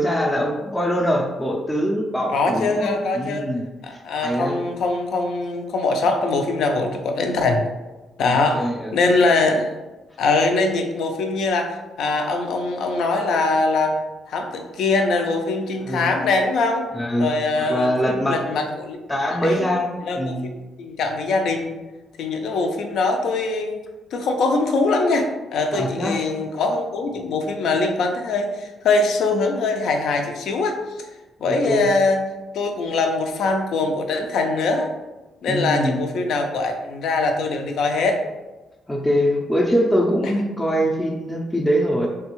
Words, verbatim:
ra là ông cũng coi luôn rồi, bộ tứ bảo Có tử. chứ, có, có chứ. Ừ, à, à, hay đấy. không không không không bỏ sót trong bộ phim nào của của Trấn Thành Ok, đó. Nên ok. là ở nên những bộ phim như là à, ông ông ông nói là là Thám Tử Kiên là bộ phim trinh Ừ. thám này đúng không, Ừ. rồi Hoặc à, là bộ lật phim Lật mặt Mặt của Lý Gia tám mới Đình ra. là Ừ. bộ phim tình cảm với gia đình. Thì những cái bộ phim đó tôi tôi không có hứng thú lắm nha. À, tôi À chỉ thế á? có hứng thú những bộ phim mà liên quan tới hơi hơi xu hướng hơi hài hài chút xíu á. Ok. Với à, tôi cũng là một fan cuồng của Trấn Thành nữa, nên là những bộ Ừ. phim nào của anh ra là tôi đều đi coi hết. Ok, bữa trước tôi cũng coi phim phim đấy rồi.